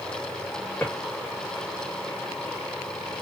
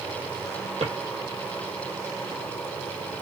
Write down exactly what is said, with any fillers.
(no speech)